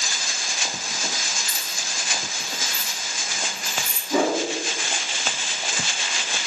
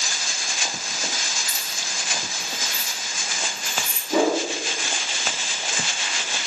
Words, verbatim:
(no speech)